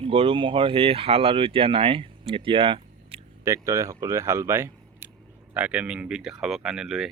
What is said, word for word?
গৰু ম'হৰ সেই হাল আৰু এতিয়া নাই, এতিয়া ট্ৰেক্টৰে সকলোৱে হাল বায়। তাকে মিংবিক দেখাবৰ কাৰণে লৈ